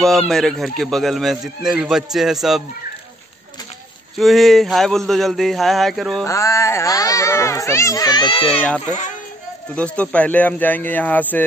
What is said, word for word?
मेरे घर के बगल में जितने भी बच्चे हैं सब चूही हाय बोल दो जल्दी, हाय हाय करो, हाय हाय ब्रो। सब सब बच्चे हैं यहाँ पे। तो दोस्तों पहले हम जाएंगे यहाँ से